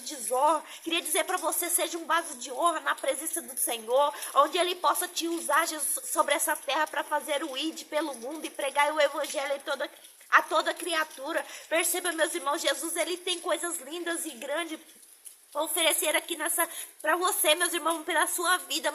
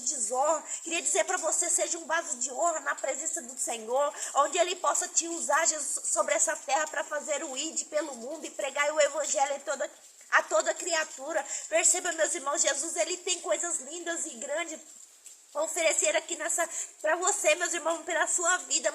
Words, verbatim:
de Zor. Queria dizer para você, seja um vaso de honra na presença do Senhor, onde Ele possa te usar, Jesus, sobre essa terra para fazer o ide pelo mundo e pregar o evangelho em toda a toda criatura. Perceba, meus irmãos, Jesus, Ele tem coisas lindas e grandes para oferecer aqui nessa para você, meus irmãos, pela sua vida.